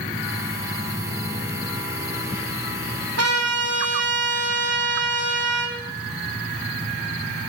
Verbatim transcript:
(no speech)